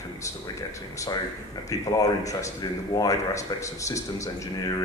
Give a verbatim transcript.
that we're getting. So you know, people are interested in the wider aspects of systems engineering,